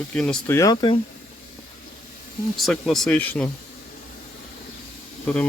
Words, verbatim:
Спокійно стояти, все класично.